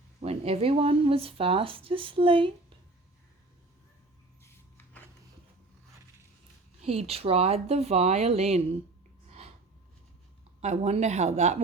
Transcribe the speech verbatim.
when everyone was fast asleep, he tried the violin. I wonder how that